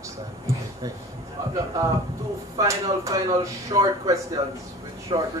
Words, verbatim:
I've got uh, two final, final short questions with short